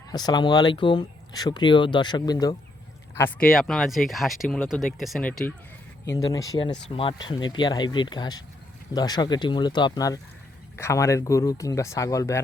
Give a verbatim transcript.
আসসালামু আলাইকুম সুপ্রিয় দর্শকবৃন্দ, আজকে আপনারা যে ঘাসটি মূলত দেখতেছেন এটি ইন্দোনেশিয়ান স্মার্ট নেপিয়ার হাইব্রিড ঘাস। দর্শক, এটি মূলত আপনার খামারের গরু কিংবা ছাগল ভেড়া